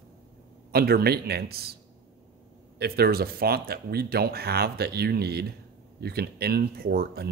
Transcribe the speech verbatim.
Under maintenance, if there is a font that we don't have that you need, you can import a